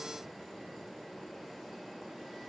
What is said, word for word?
(no speech)